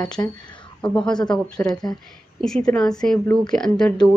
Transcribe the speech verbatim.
Match है और बहुत ज़्यादा खूबसूरत है। इसी तरह से ब्लू के अंदर दो